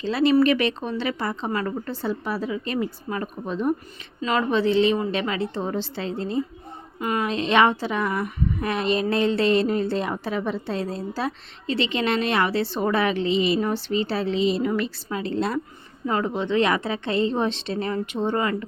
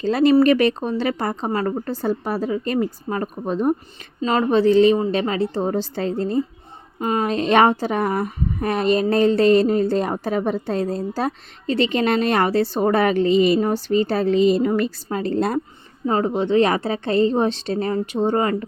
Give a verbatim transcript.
ಹಾಕಿಲ್ಲ. ನಿಮಗೆ ಬೇಕು ಅಂದರೆ ಪಾಕ ಮಾಡಿಬಿಟ್ಟು ಸ್ವಲ್ಪ ಅದ್ರಿಗೆ ಮಿಕ್ಸ್ ಮಾಡ್ಕೋಬೋದು. ನೋಡ್ಬೋದು ಇಲ್ಲಿ ಉಂಡೆ ಮಾಡಿ ತೋರಿಸ್ತಾ ಇದ್ದೀನಿ ಯಾವ ಥರ ಎಣ್ಣೆ ಇಲ್ಲದೆ ಏನೂ ಇಲ್ಲದೆ ಯಾವ ಥರ ಬರ್ತಾಯಿದೆ ಅಂತ. ಇದಕ್ಕೆ ನಾನು ಯಾವುದೇ ಸೋಡಾ ಆಗಲಿ ಏನೋ ಸ್ವೀಟ್ ಆಗಲಿ ಏನೂ ಮಿಕ್ಸ್ ಮಾಡಿಲ್ಲ. ನೋಡ್ಬೋದು ಯಾವ ಥರ ಕೈಗೂ ಅಷ್ಟೇ ಒಂಚೂರು ಅಂಟು